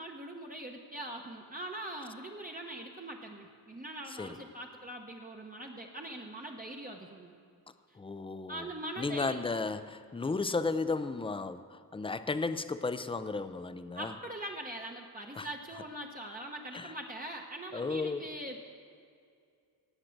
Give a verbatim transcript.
நாள் விடுமுறை எடுத்தே ஆகணும். ஆனா விடுமுறைலாம் நான் எடுக்க மாட்டேங்க. என்ன நடந்தாலும் சரி. சரி பார்த்துக்கலாம் அப்படிங்கிற ஒரு மன தை ஆனா எனக்கு மன தைரியம் அதிகங்க. ஓ! அந்த மன நீங்க அந்த தைரியம் நூறு சதவீதம் அ அந்த அட்டெண்டன்ஸ்க்கு பரிசு வாங்குறவங்களா நீங்க? அப்படிலாம் கிடையாது. அந்த பரிசாச்சும், ஒண்ணாச்சும் அதெல்லாம் நான் கண்டுக்க மாட்டேன். ஆனா ஓ! வந்து எனக்கு